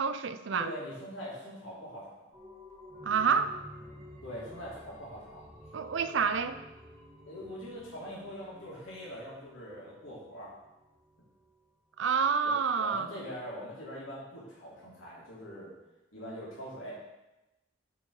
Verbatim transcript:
烧水是吧？对，生菜生炒不好炒。啊哈？对，生菜炒不好炒。为为啥嘞？呃，我觉得炒完以后，要么就是黑了，要么就是过火儿。我我们这啊边儿我们这边儿一般不炒生菜，就是一般就是焯水。